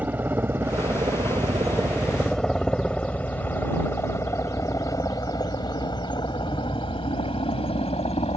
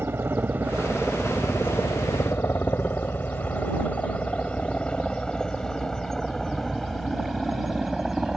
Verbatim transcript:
(no speech)